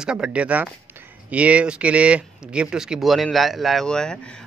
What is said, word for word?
उसका बर्थडे था, ये उसके लिए गिफ्ट उसकी बुआ ने लाया हुआ है।